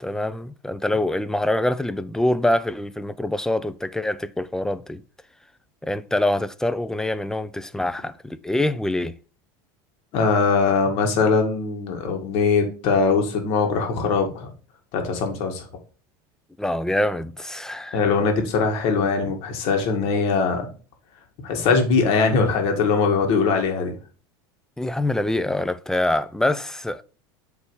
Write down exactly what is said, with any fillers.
تمام. انت لو المهرجانات اللي بتدور بقى في ال- في الميكروباصات والتكاتك والحوارات دي، انت لو هتختار اغنية منهم تسمعها، ايه وليه؟ آه مثلا أغنية آه، وسط دموع وجراح وخراب بتاعت عصام صاصا. لا جامد. الأغنية دي بصراحة حلوة يعني، ما بحسهاش إن هي ما بحسهاش بيئة يعني، والحاجات اللي هما بيقعدوا يقولوا عليها دي. يا عم لا بيئة ولا بتاع، بس